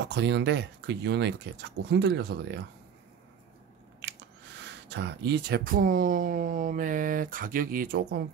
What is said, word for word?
거리는데 그 이유는 이렇게 자꾸 흔들려서 그래요. 자, 이 제품의 가격이 조금